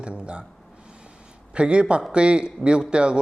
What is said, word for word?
됩니다. 백 위 밖의 미국 대학으로